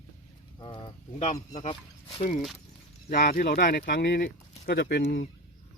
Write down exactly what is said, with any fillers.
ถุงดำนะครับซึ่งยาที่เราได้ในครั้งนี้นี่ก็จะเป็น